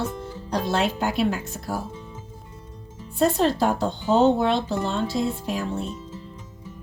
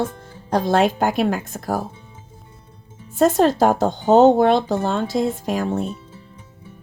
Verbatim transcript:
of life back in Mexico. Cesar thought the whole world belonged to his family.